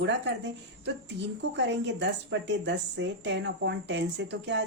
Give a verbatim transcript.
गुणा कर दें तो तीन को करेंगे दस बटे दस से, टेन अपॉन टेन से तो क्या